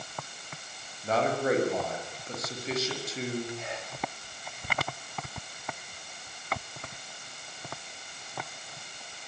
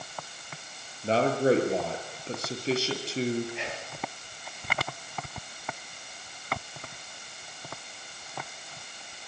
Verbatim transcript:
Not a great light, but sufficient to